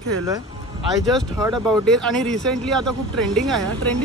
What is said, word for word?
खेळलोय. I just heard about it आणि recently आता खूप ट्रेंडिंग आहे. ट्रेंडिंग